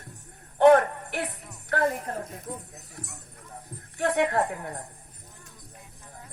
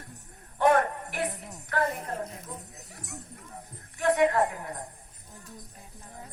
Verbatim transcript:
और इस काले कलम को कैसे खातिर मिला?